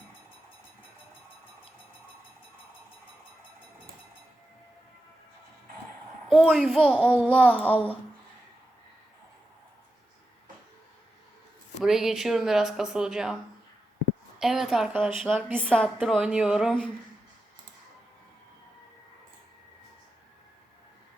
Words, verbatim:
Oy va Allah Allah. Buraya geçiyorum, biraz kasılacağım. Evet arkadaşlar, bir saattir oynuyorum.